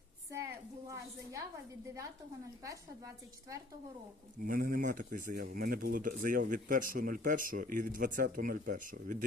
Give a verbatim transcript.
Це була заява від дев'ятого першого двадцять четвертого року. У мене немає такої заяви. У мене була заява від першого першого і від двадцятого першого.